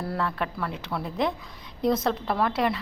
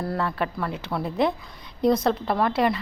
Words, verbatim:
ಅನ್ನ ಕಟ್ ಮಾಡಿ ಇಟ್ಕೊಂಡಿದ್ದೆ. ಇವು ಸ್ವಲ್ಪ ಟೊಮಾಟೊ ಹಣ್ಣು